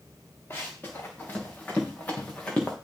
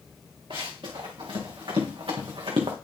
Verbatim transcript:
(no speech)